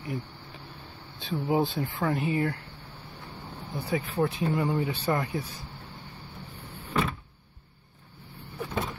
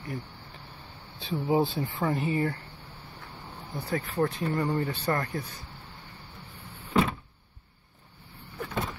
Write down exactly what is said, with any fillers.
And two bolts in front here. They'll take fourteen millimeter sockets.